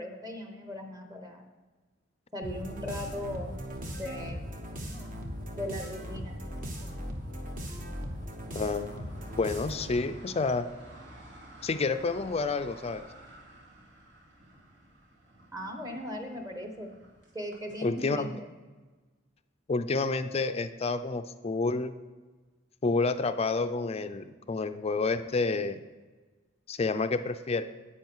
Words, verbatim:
y a mí me colas nada para salir un rato de, de la rutina. Uh, bueno, sí, o sea, si quieres podemos jugar algo, ¿sabes? Ah, bueno, dale, me parece. ¿Qué, qué tienes? Última, últimamente he estado como full, full atrapado con el, con el juego este, se llama ¿Qué prefieres?